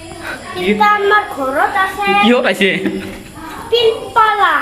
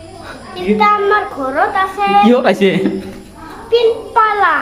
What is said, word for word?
এটা আমার ঘৰত আছে কিহত আছে পিলপালা